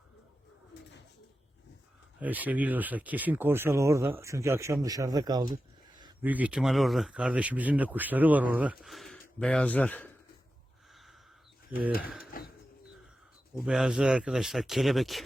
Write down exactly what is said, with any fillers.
Evet sevgili dostlar, kesin korsalı orada. Çünkü akşam dışarıda kaldı. Büyük ihtimal orada. Kardeşimizin de kuşları var orada. Beyazlar. Ee, o beyazlar arkadaşlar kelebek.